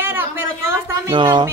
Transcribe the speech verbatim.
Pero todo está mentalmente.